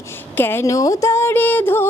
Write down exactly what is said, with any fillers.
কেন তারে ধরে